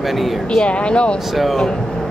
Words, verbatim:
many years. Yeah, I know. So